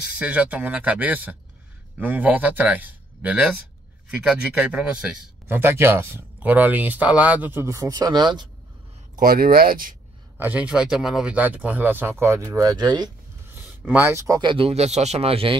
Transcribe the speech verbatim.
Se você já tomou na cabeça, não volta atrás, beleza? Fica a dica aí pra vocês. Então tá aqui, ó, Corollinha instalado, tudo funcionando. Code Red. A gente vai ter uma novidade com relação a Code Red aí. Mas qualquer dúvida é só chamar a gente.